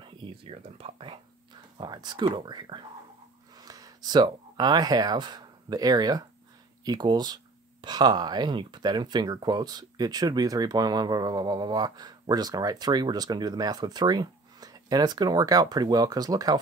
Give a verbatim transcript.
easier than pi. All right, scoot over here. So I have the area equals pi, and you can put that in finger quotes. It should be three point one, blah, blah, blah, blah, blah. We're just going to write three. We're just going to do the math with three. And it's going to work out pretty well because look how